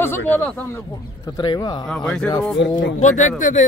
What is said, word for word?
वो बोला सामने वो तो वो देखते थे।